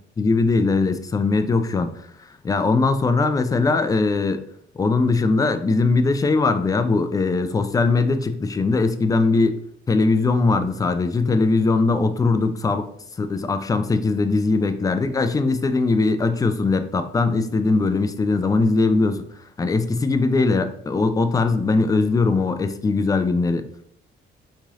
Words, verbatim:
gibi değil. Evet, eski samimiyet yok şu an. Ya ondan sonra mesela e, onun dışında bizim bir de şey vardı ya, bu e, sosyal medya çıktı şimdi. Eskiden bir televizyon vardı sadece. Televizyonda otururduk sab- s- akşam sekizde diziyi beklerdik. Ha, şimdi istediğin gibi açıyorsun laptop'tan, istediğin bölüm istediğin zaman izleyebiliyorsun. Hani eskisi gibi değil. O, o tarz, beni özlüyorum, o eski güzel günleri.